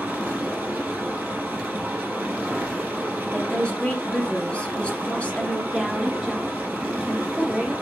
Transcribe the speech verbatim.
And those great rivers which cross ever down to forward